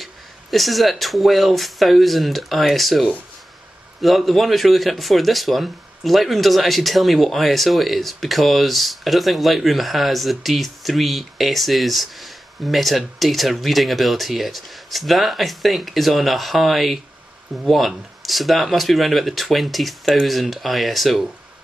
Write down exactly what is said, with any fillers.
This is at twelve thousand I S O. The, the one which we were looking at before, this one, Lightroom doesn't actually tell me what I S O it is, because I don't think Lightroom has the D three S's metadata reading ability yet. So that, I think, is on a high one. So that must be around about the twenty thousand I S O.